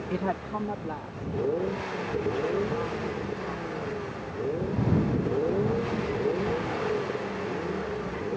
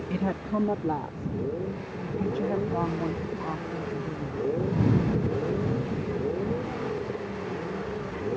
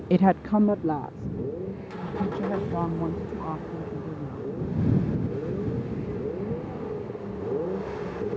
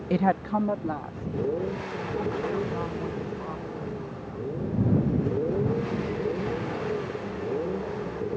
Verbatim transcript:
It had come at last. Teacher had gone one day off into the woods.